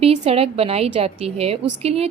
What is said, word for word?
भी सड़क बनाई जाती है उसके लिए